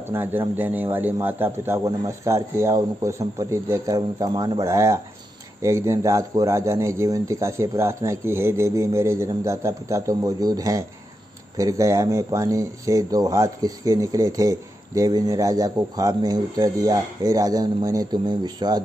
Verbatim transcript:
अपना जन्म देने वाले माता पिता को नमस्कार किया, उनको संपत्ति देकर उनका मान बढ़ाया। एक दिन रात को राजा ने जीवंतिका से प्रार्थना की, हे देवी, मेरे जन्मदाता पिता तो मौजूद हैं। फिर गया में पानी से दो हाथ किसके निकले थे? देवी ने राजा को ख्वाब में ही उत्तर दिया, हे राजन, मैंने तुम्हें विश्वास